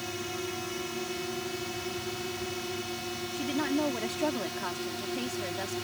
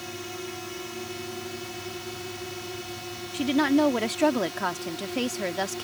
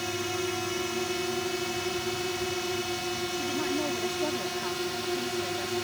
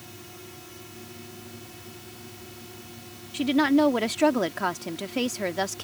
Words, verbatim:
She did not know what a struggle it cost him to face her thus